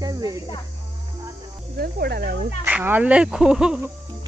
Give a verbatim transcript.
काय वेळ आहे फोडायला आले खूप